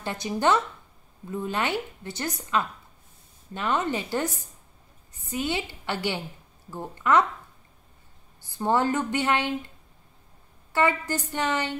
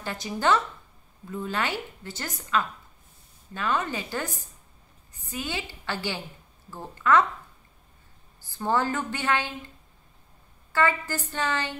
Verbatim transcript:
touching the blue line which is up. Now let us see it again. Go up, small loop behind, cut this line,